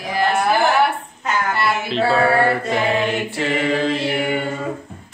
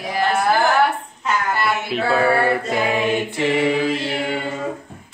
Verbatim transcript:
Yes. Happy birthday to you.